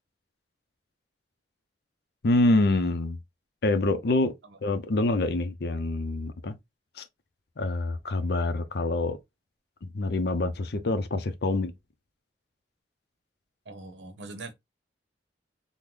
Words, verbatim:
Hmm. Eh bro, lu Apa? eh, denger nggak ini yang apa? eh, kabar kalau nerima bansos itu harus pasif Tommy. Oh, maksudnya